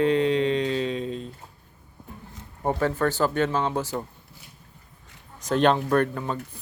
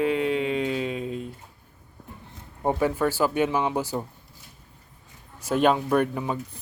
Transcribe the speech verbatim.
Hey. Open for swap yun mga boss oh. Sa young bird na mag